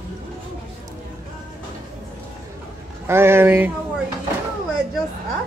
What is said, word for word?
Hi, honey. How are you? I just asked.